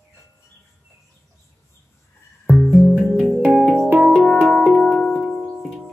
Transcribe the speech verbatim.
(no speech)